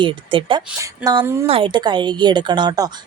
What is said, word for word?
എടുത്തിട്ട് നന്നായിട്ട് കഴുകിയെടുക്കണം കേട്ടോ.